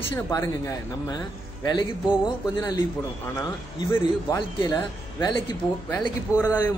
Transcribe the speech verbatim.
பாருங்க, நம்ம வேலைக்கு போவோம், கொஞ்ச நாள் லீவ் போடும். ஆனா இவரு வாழ்க்கையில வேலைக்கு போ வேலைக்கு போறதாவே